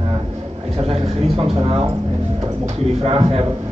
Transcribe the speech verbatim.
Uh, ik zou zeggen, geniet van het verhaal. En uh, mochten jullie vragen hebben,